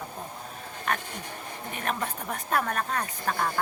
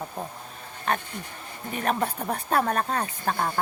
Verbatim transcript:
ako. At hindi lang basta-basta malakas, nakaka